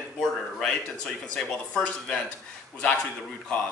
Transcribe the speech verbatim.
order, right? And so you can say, well, the first event was actually the root cause.